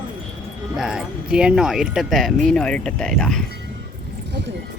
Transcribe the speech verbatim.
ഇതാ ഇരട്ടത്തെ മീനോ ഇരട്ടത്തെ ഇതാ